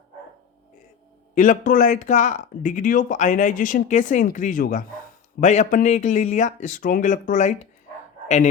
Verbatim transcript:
Electrolyte का degree of ionization कैसे increase होगा? भाई अपन ने एक ले लिया स्ट्रॉन्ग इलेक्ट्रोलाइट